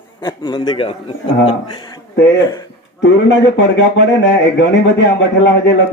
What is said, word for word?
નંદીગામ. હા તે તુરના જે પડઘા પડે ને એ ઘણી બધી આમ બેઠેલા હોય